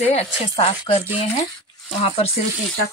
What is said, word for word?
से अच्छे साफ कर दिए हैं। वहाँ पर सिर्फ ईंटा